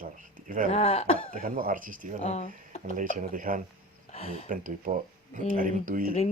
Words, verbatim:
อีเวนแต่ขันว่าอาร์ติสต์อีเวนต์มันเลยเช่นเดียวกันเป็นตุยโปริมตุย